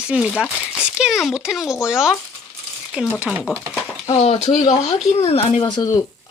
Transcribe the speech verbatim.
있습니다. 스캔은 못하는 거고요. 스캔 못하는 거. 어 저희가 확인은 안 해봐서도